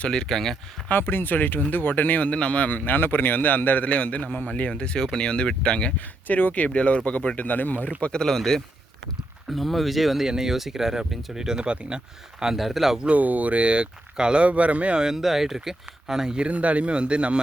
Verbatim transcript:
சொல்லியிருக்காங்க அப்படின்னு சொல்லிட்டு வந்து உடனே வந்து நம்ம அன்னபூரணி வந்து அந்த இடத்துல வந்து நம்ம மல்லியை வந்து சேவ் பண்ணி வந்து விட்டுட்டாங்க. சரி ஓகே, இப்படியெல்லாம் ஒரு பக்கம் போயிட்டு இருந்தாலும் மறுபக்கத்தில் வந்து நம்ம விஜய் வந்து என்ன யோசிக்கிறாரு அப்படின்னு சொல்லிட்டு வந்து பார்த்திங்கன்னா அந்த இடத்துல அவ்வளோ ஒரு கலவரமே வந்து ஆகிட்டுருக்கு. ஆனால் இருந்தாலுமே வந்து நம்ம